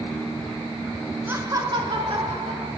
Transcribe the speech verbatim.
(no speech)